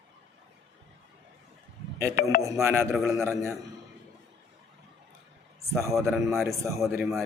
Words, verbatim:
ഏറ്റവും ബഹുമാനാദരവുകൾ നിറഞ്ഞ സഹോദരന്മാർ, സഹോദരിമാർ,